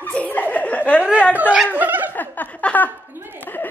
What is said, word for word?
അടുത്ത